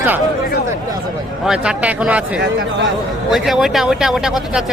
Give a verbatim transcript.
চারটা এখনো আছে। ওই যে ওইটা ওইটা ওইটা কত চাচ্ছে?